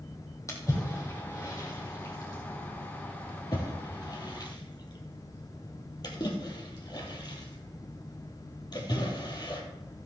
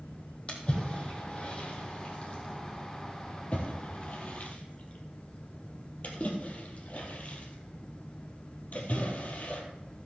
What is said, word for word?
(no speech)